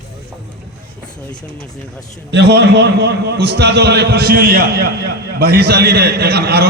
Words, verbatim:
এখন উস্তাদ হলে খুশি হইয়া বাহিসালিরে এখন আরো